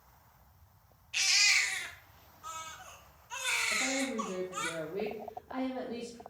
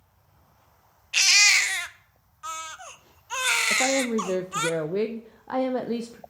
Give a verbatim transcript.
If I ever deserve to wear a wig, I am at least